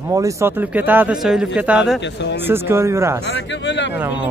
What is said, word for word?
Molingiz sotilib ketadi, so'yilib ketadi, siz ko'rib yurasiz.